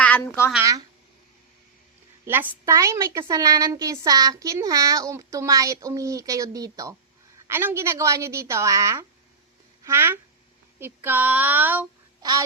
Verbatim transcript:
Taan ko ha. Last time may kasalanan kayo sa akin ha. Um, tumayit umihi kayo dito. Anong ginagawa nyo dito ha? Ha? Ikaw? Uh,